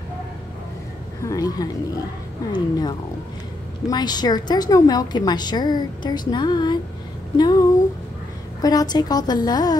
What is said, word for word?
Hi, honey. I know. My shirt. There's no milk in my shirt. There's not. No. But I'll take all the love.